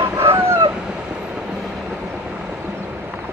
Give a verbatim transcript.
(no speech)